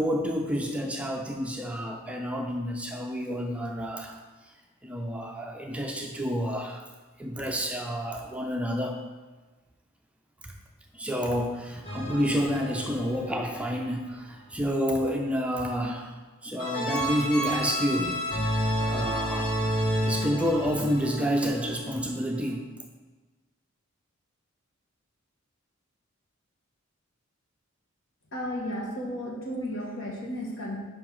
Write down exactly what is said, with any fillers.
Go to, because that's how things uh, pan out, and that's how we all are, uh, you know, uh, interested to uh, impress uh, one another. So I'm pretty sure that it's going to work out fine. So in uh, so that brings me to ask you: uh, is control often disguised as responsibility? Uh, yeah, so to your question is